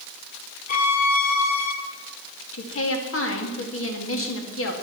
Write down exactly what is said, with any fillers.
To pay a fine would be an admission of guilt.